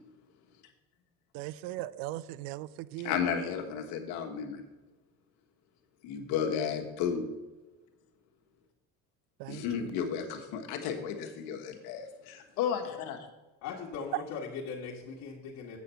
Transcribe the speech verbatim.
They say an elephant never forgives. I'm not an elephant. I said dog man. You bug-eyed fool. Thank you. You're welcome. I can't wait to see your ugly ass. Oh, I cannot. I just don't want y'all to get there next weekend thinking that